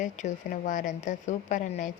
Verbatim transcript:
చూసిన వారంతా super and nice